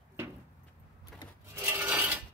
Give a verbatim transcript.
(no speech)